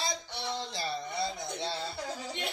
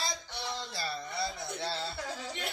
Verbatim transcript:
ơn. Trời ơi, trời ơi.